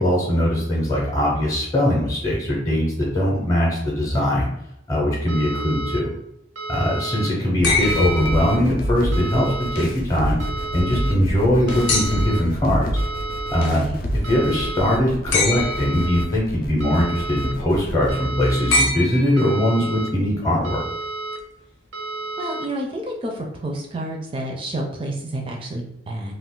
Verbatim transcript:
We'll also notice things like obvious spelling mistakes or dates that don't match the design, uh, which can be a clue too. Uh, since it can be a bit overwhelming at first, it helps to take your time and just enjoy looking through different cards. Uh, if you ever started collecting, do you think you'd be more interested in postcards from places you visited or ones with unique artwork? Well, you know, I think I'd go for postcards that show places I've actually been.